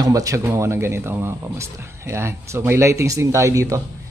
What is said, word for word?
kung ba't siya gumawa ng ganito mga kamusta. Ayan. So may lightings din tayo dito.